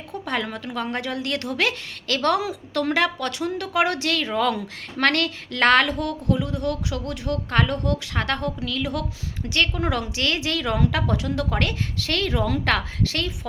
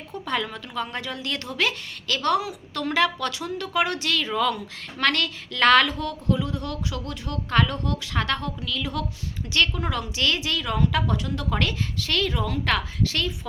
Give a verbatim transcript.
খুব ভালো মতন গঙ্গা জল দিয়ে ধোবে এবং তোমরা পছন্দ করো যেই রং, মানে লাল হোক, হলুদ হোক, সবুজ হোক, কালো হোক, সাদা হোক, নীল হোক, যে কোনো রং, যে যেই রংটা পছন্দ করে সেই রংটা সেই